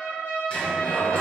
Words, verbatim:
(no speech)